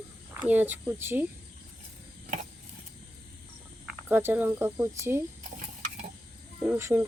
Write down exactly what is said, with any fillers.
পেঁয়াজ কুচি, কাঁচা লঙ্কা কুচি, রসুন